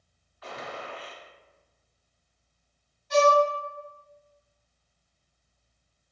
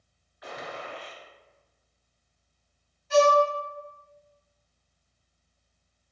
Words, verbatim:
(no speech)